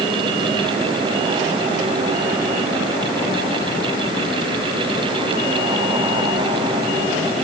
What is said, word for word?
(no speech)